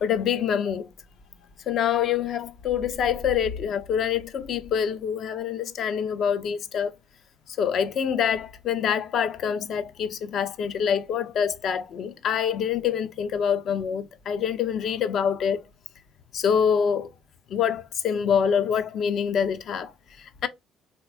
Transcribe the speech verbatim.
but a big mammoth. So now you have to decipher it, you have to run it through people who have an understanding about these stuff. So I think that when that part comes, that keeps me fascinated. Like, what does that mean? I didn't even think about mammoth, I didn't even read about it. So, what symbol or what meaning does it have?